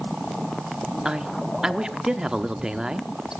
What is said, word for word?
I, I wish we did have a little daylight.